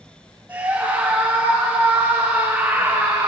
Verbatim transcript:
(no speech)